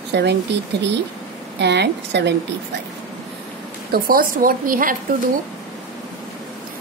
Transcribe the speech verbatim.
seventy-three and seventy-five. So first what we have to do,